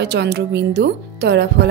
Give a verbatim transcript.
Chandrabindu, তরাফলা